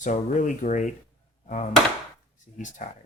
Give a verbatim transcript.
So really great. Um, see, he's tired.